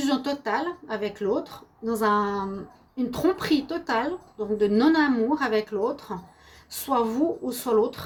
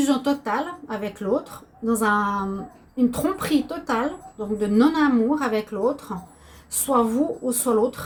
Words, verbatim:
totale avec l'autre, dans un, une tromperie totale, donc de non-amour avec l'autre, soit vous ou soit l'autre.